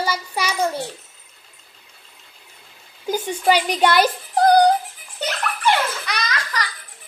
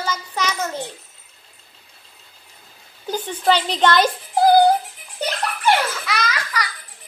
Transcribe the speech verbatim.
Like family. Please subscribe me, guys.